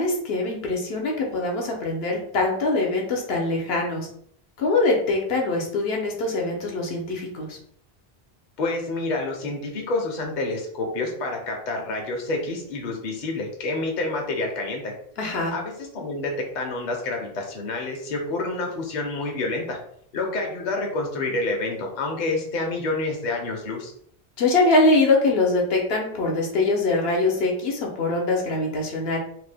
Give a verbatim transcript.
¿Sabes qué? Me impresiona que podamos aprender tanto de eventos tan lejanos. ¿Cómo detectan o estudian estos eventos los científicos? Pues mira, los científicos usan telescopios para captar rayos X y luz visible que emite el material caliente. A Ajá. veces también detectan ondas gravitacionales si ocurre una fusión muy violenta, lo que ayuda a reconstruir el evento, aunque esté a millones de años luz. Yo ya había leído que los detectan por destellos de rayos X o por ondas gravitacional.